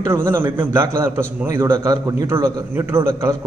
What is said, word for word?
Neutral வந்து நம்ம எப்பயும் பிளாக்ல தான் ரெப்ரசென்ட் பண்ணுவோம். இதோட கலர் கோட் நியூட்ரலோட நியூட்ரலோட கலர்